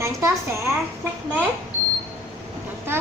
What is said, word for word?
Bạn tớ sẽ lắc bếp.